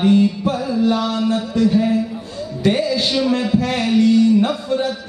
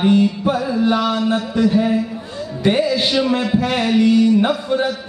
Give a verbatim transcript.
पर लानत है, देश में फैली नफरत